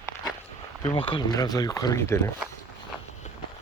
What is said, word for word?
Bir bakalım biraz daha yukarı gidelim.